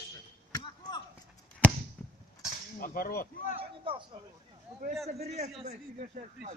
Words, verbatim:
Оборот.